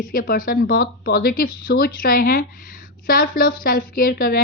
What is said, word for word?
इसके पर्सन बहुत पॉजिटिव सोच रहे हैं, सेल्फ लव सेल्फ केयर कर रहे हैं।